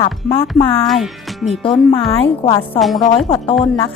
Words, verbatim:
ตับมากมายมีต้นไม้กว่าสองร้อยกว่าต้นนะคะ